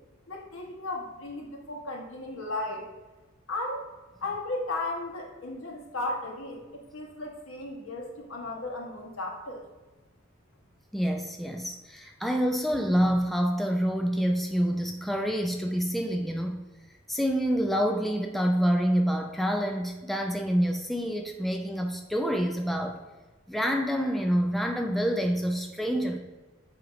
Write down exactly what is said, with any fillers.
like taking a breath before continuing life. And every time the engine starts again, it feels like saying yes to another unknown chapter. Yes, yes. I also love how the road gives you this courage to be silly, you know, singing loudly without worrying about talent, dancing in your seat, making up stories about random, you know, random buildings or stranger.